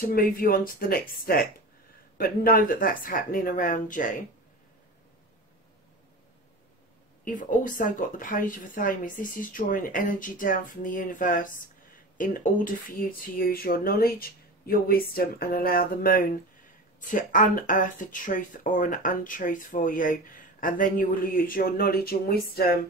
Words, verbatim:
to move you on to the next step. But know that that's happening around you. You've also got the Page of Athames. This is drawing energy down from the universe in order for you to use your knowledge, your wisdom, and allow the moon to unearth a truth or an untruth for you. And then you will use your knowledge and wisdom